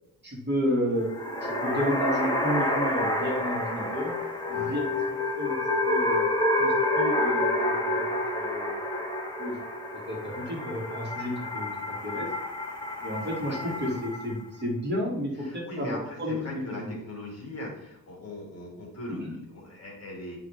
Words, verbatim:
Tu peux, heu, tu peux déménager uniquement via un ordinateur, via ton smartphone, tu peux, heu, construire et et faire d'autres, heu, choses. Et tu as tu as tout de suite, pour reprendre un sujet qui te qui t'intéresse et en fait, moi, je trouve que c'est c'est c'est bien, mais il faut peut-être Oui, mais savoir après, c'est comment vrai que la l'utiliser, quoi. technologie, heu, on on on on peut Mmh le mh. on elle elle est